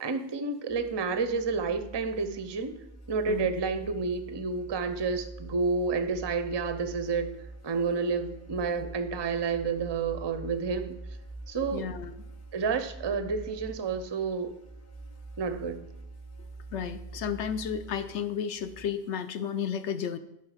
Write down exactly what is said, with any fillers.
And think like marriage is a lifetime decision, not a deadline to meet. You can't just go and decide, yeah, this is it. I'm gonna live my entire life with her or with him. So, Yeah, rush uh, decisions also not good. right. Sometimes we, I think we should treat matrimony like a journey.